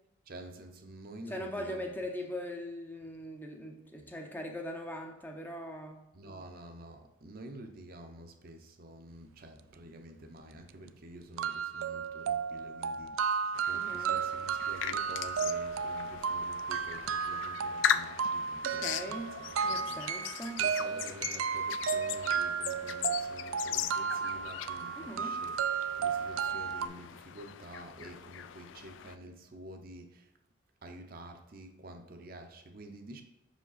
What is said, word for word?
Cioè, nel senso, noi Cioè non non voglio dobbiamo... mettere tipo il, il- cioè il carico da novanta, però... No, no, no, noi non litigavamo spesso, mm, cioè praticamente mai, anche perché io sono una persona molto tranquilla, quindi comunque se, se mi spiego le cose, sono una persona tranquilla e tranquillamente non sono uscito in Ok, questo senso. nel senso... Stessa cosa per l'altra persona, che comunque è una persona molto comprensiva, quindi Mhm. capisce le situazioni di difficoltà e comunque cerca nel suo di aiutarti quanto riesce. Quindi dic-